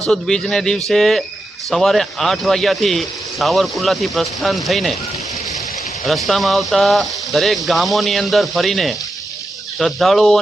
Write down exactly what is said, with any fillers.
સુદ બીજને દિવસે સવારે આઠ વાગ્યાથી સાવરકુંડલાથી પ્રસ્થાન થઈને રસ્તામાં આવતા દરેક ગામોની અંદર ફરીને શ્રદ્ધાળુઓ